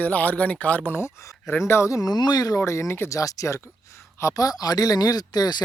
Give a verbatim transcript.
இதில் ஆர்கானிக் கார்பனும் ரெண்டாவது நுண்ணுயிர்களோட எண்ணிக்கை ஜாஸ்தியாக இருக்குது. அப்போ அடியில் நீர் தே